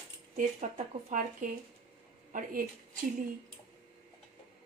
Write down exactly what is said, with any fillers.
तेज पत्ता को फाड़ के और एक चिली